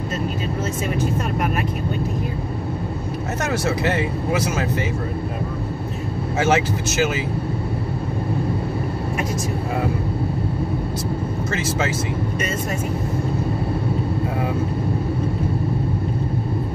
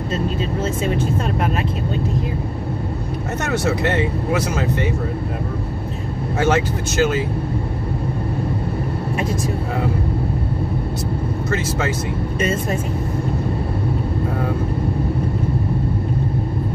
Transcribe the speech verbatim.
Then you didn't really say what you thought about it. I can't wait to hear. I thought it was okay. It wasn't my favorite ever. I liked the chili. I did too. Um, it's pretty spicy. It is spicy. Um,